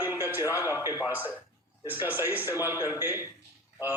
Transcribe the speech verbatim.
इनका चिराग आपके पास है, इसका सही इस्तेमाल करके